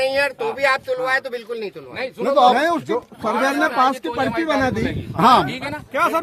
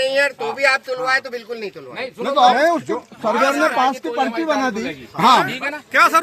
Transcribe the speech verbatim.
नहीं यार, तो भी आप तुलवाए तो बिल्कुल नहीं तुलवाए। नहीं, उसको सरकार ने पास की पर्ची बना दी। हाँ ठीक है ना, क्या सर।